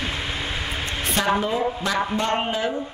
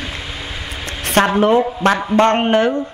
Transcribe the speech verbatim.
sắp lốp bắt bong nữ